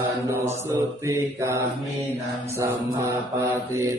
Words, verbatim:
อนุสุทธิกามินังสัมมาปฏิ